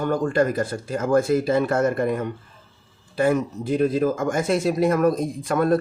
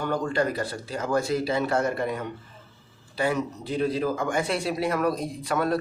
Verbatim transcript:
हम लोग उल्टा भी कर सकते हैं। अब वैसे ही टेन का अगर करें हम टेन जीरो जीरो, अब ऐसे ही सिंपली हम लोग समझ लो